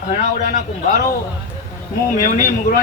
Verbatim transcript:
હણાવડાના કુંભારો હું મેવની મુગરા